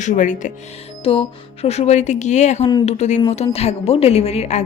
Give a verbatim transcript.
শ্বশুরবাড়িতে। তো শ্বশুরবাড়িতে গিয়ে এখন দুটো দিন মতন থাকবো ডেলিভারির আগে।